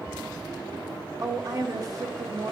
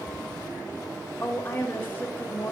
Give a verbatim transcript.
Oh, I will flip the